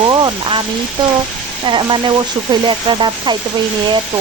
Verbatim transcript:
আমি তো মানে অসুখ হইলে একটা ডাব খাইতে পারিনি, এত